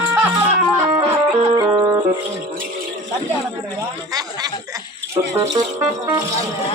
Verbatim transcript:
சண்டை